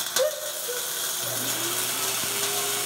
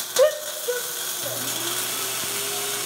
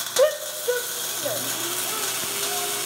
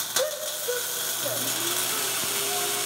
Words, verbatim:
(no speech)